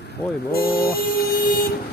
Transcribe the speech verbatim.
Oj, vad